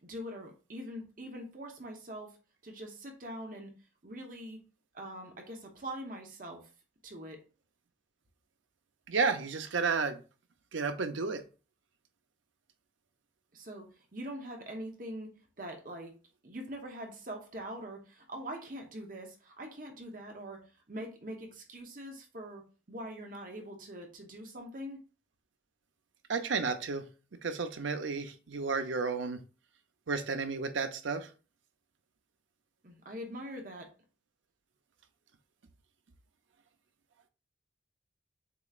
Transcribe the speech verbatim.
do it, or even even force myself to just sit down and really, um, I guess, apply myself to it. Yeah, you just gotta get up and do it. So you don't have anything that, like, you've never had self-doubt, or oh, I can't do this, I can't do that, or make make excuses for why you're not able to to do something? I try not to because ultimately you are your own worst enemy with that stuff. I admire that.